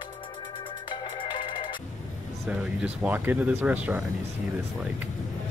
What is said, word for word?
So you just walk into this restaurant and you see this like